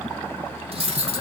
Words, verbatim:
(no speech)